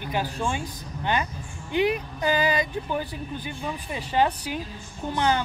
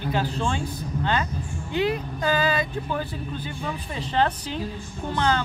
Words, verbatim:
aplicações, né? E é, depois, inclusive, vamos fechar assim com uma